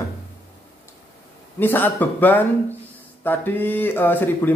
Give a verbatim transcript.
Ini saat beban tadi uh, seribu lima